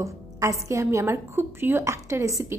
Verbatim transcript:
আজকে আমি আমার খুব প্রিয় একটা রেসিপি